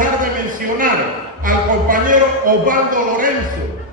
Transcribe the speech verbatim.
de mencionar al compañero Osvaldo Lorenzo,